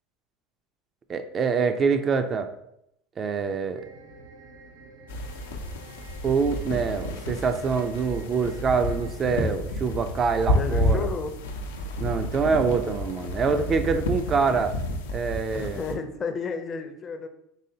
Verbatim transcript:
É, é, é que ele canta. É, o mel, sensação dos flores caem no céu, chuva cai lá Ele fora. chorou. Não, então é outra, meu mano. É outra que ele canta com um cara. É. Isso aí, aí, já chorou.